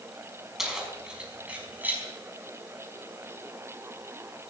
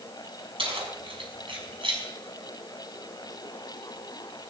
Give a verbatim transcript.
(no speech)